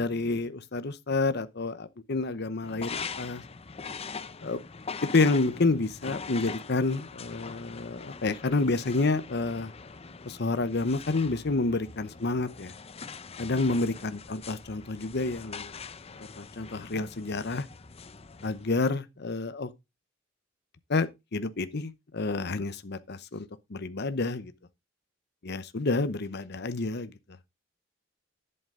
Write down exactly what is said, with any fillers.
dari ustad-ustad atau a mungkin agama lain apa, eee, itu yang mungkin bisa menjadikan, eee, apa ya, karena biasanya, eee, pesohor agama kan biasanya memberikan semangat ya, kadang memberikan contoh-contoh juga yang contoh-contoh real sejarah agar, eee, oh kita hidup ini, eee, hanya sebatas untuk beribadah gitu, ya sudah beribadah aja gitu.